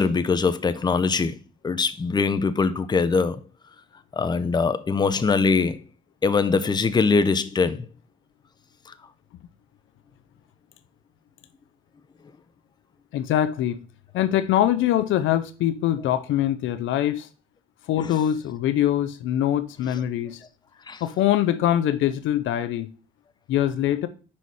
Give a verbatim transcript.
because of technology. It's bring people together and uh, emotionally, even the physically distant. Exactly. And technology also helps people document their lives, photos, videos, notes, memories. A phone becomes a digital diary. Years later,